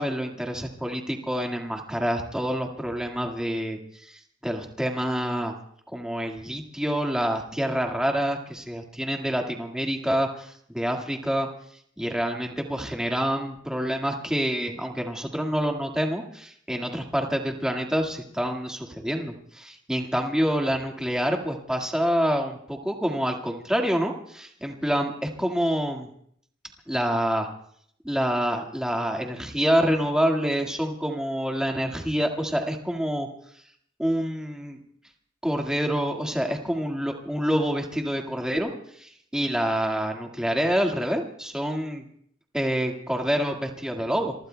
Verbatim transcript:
los intereses políticos en enmascarar todos los problemas de, de los temas como el litio, las tierras raras que se obtienen de Latinoamérica, de África, y realmente pues generan problemas que, aunque nosotros no los notemos, en otras partes del planeta se están sucediendo. Y en cambio la nuclear pues pasa un poco como al contrario, ¿no? En plan, es como la, la, la energía renovable son como la energía, o sea, es como un cordero, o sea, es como un, un lobo vestido de cordero, y la nuclear es al revés, son eh, corderos vestidos de lobo.